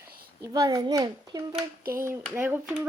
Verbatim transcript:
이번에는 핀볼 게임, 레고 핀볼